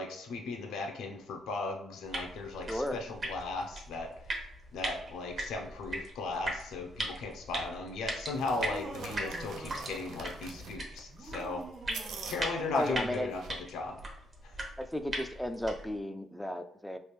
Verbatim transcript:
like sweeping the Vatican for bugs, and like there's like sure. special glass that that like soundproof glass so people can't spy on them. Yet somehow like the media still keeps getting like these scoops. So apparently they're not doing a good enough of the job. I think it just ends up being that they